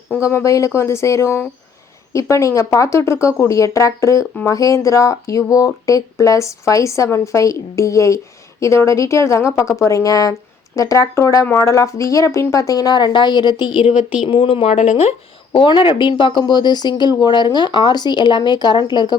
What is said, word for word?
உங்கள் மொபைலுக்கு வந்து சேரும். இப்போ நீங்கள் பார்த்துட்ருக்கக்கூடிய tractor Mahindra யுவோ tech plus five seven five DI. இதோட டீட்டெயில் தாங்க பார்க்க போகிறீங்க. இந்த டிராக்டரோட மாடல் ஆஃப் தி இயர் அப்படின்னு பார்த்தீங்கன்னா ரெண்டாயிரத்தி இருபத்தி மூணு மாடலுங்க. ஓனர் அப்படின்னு பார்க்கும்போது சிங்கிள் ஓனருங்க. ஆர்சி எல்லாமே கரண்ட்டில் இருக்க